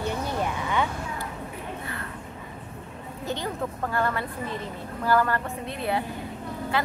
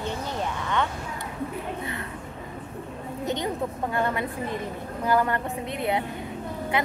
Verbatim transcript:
videonya ya. Jadi untuk pengalaman sendiri nih, pengalaman aku sendiri ya, kan